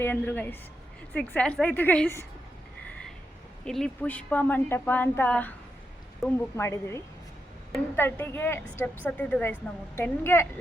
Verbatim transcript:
ಅಂದರು guys. Six hours ಆಯಿತು guys. ಇಲ್ಲಿ ಪುಷ್ಪ ಮಂಟಪ ಅಂತ ರೂಮ್ ಬುಕ್ ಮಾಡಿದ್ದೀವಿ. ಟೆನ್ ತರ್ಟಿಗೆ ಸ್ಟೆಪ್ಸ್ ಹತ್ತಿದ್ದು ಗೈಸ್. ನಾವು ಟೆನ್ಗೆ